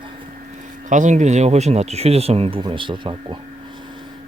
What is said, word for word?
가성비는 제가 훨씬 낫죠. 휴대성 부분에 있어서 낫고.